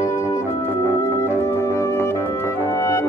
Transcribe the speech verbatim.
(no speech)